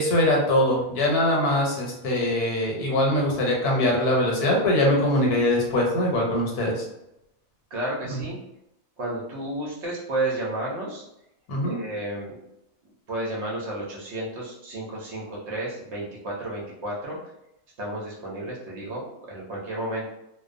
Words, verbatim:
Eso era todo. Ya nada más, este, igual me gustaría cambiar la velocidad, pero ya me comunicaría después, ¿no? Igual con ustedes. Claro que Ujú, sí. Cuando tú gustes, puedes llamarnos. ujú. eh, Puedes llamarnos al ochocientos, cinco cinco tres, dos cuatro dos cuatro. Estamos disponibles, te digo, en cualquier momento.